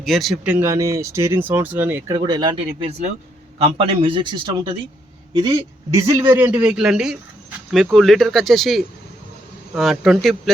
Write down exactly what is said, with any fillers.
Gear shifting కానీ steering sounds కానీ ఎక్కడ కూడా ఎలాంటి రిపేర్స్ లేవు. కంపెనీ మ్యూజిక్ సిస్టమ్ ఉంటుంది. ఇది డీజిల్ వేరియంట్ వెహికల్ అండి. మీకు లీటర్కి వచ్చేసి ట్వంటీ ప్లస్